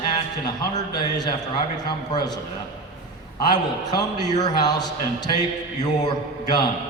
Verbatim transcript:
act in a hundred days after I become president, I will come to your house and take your gun.